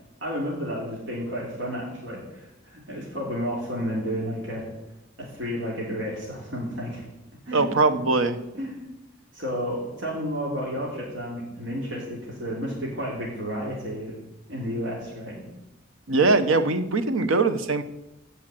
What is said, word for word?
I remember that as being quite fun actually. It was probably more fun than doing like a, a three-legged race or something. Oh, probably. So tell me more about your trips. I'm, I'm interested because there must be quite a big variety in the U S, right? Yeah, yeah, we, we didn't go to the same